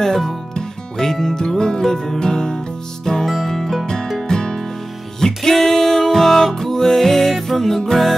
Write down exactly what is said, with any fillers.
wading through a river of stone. You can't walk away from the ground.